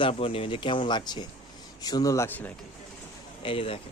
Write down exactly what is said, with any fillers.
তারপর নেবেন যে কেমন লাগছে, সুন্দর লাগছে নাকি। এই যে দেখেন